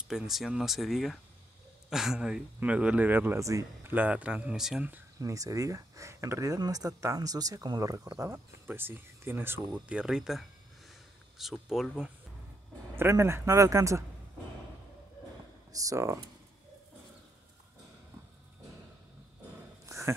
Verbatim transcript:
suspensión no se diga. Ay, me duele verla así. La transmisión ni se diga. En realidad no está tan sucia como lo recordaba. Pues sí, tiene su tierrita, su polvo. Tráemela, no la alcanzo. So.